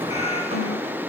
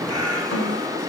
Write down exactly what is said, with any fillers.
(no speech)